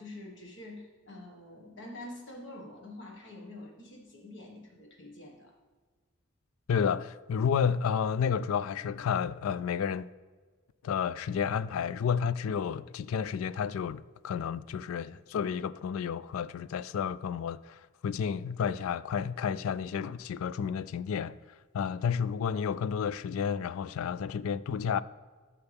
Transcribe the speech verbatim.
就是只是呃，单单斯德哥尔摩的话，它有没有一些景点你特别推荐的？对的，如果呃那个主要还是看呃每个人的时间安排。如果他只有几天的时间，他就可能就是作为一个普通的游客，就是在斯德哥尔摩附近转一下，看看一下那些几个著名的景点。呃，但是如果你有更多的时间，然后想要在这边度假。